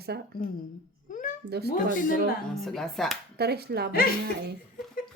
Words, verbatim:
Sa, mm. No, dos buti na lang. Sa gasa. Taris laban nga eh.